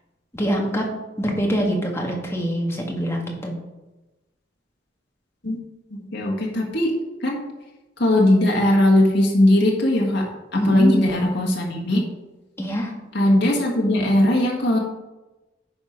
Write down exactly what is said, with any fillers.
dianggap berbeda gitu Kak Lutfi, bisa dibilang gitu. Oke, oke. Tapi kan kalau di daerah Lutfi sendiri tuh ya Kak, apalagi Hmm, daerah kosan ini, iya. ada satu daerah yang kalau